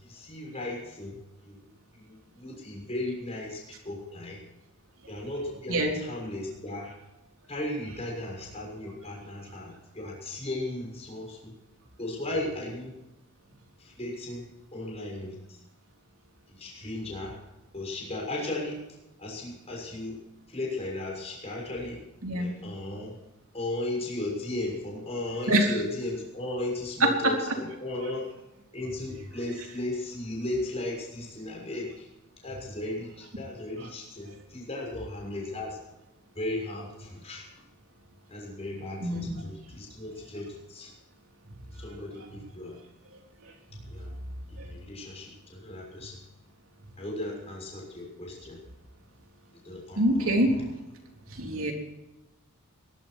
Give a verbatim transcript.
you see writing, you you wrote a very nice piece of line. You are not you are not Yes. harmless. You are carrying a dagger and stabbing your partner's heart. You are tearing it also. Because why are you flirting online with a stranger? Because she can actually, as you as you flirt like that, she can actually Yeah. like uh uh into your D M, from uh into your D M to uh into small talks, from uh into let's let's see, let's light this thing. I beg. That is already that's already cheating. This that's not harmless. That's very harmful. That's a very bad thing to do. Please do not flirt with somebody if you are you are in a relationship with another person. I hope that answered your question. Is that, um, Okay. Yeah.